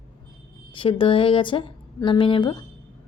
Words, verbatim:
সিদ্ধ হয়ে গেছে, নামিয়ে নেব।